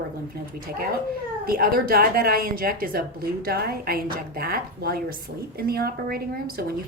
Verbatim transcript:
lymph nodes we take out. The other dye that I inject is a blue dye. I inject that while you're asleep in the operating room. So when you